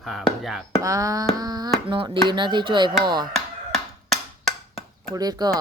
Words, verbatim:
ผ่ามันยากป้าเนาะดีนะที่ช่วยพ่อครูฤทธิ์ก็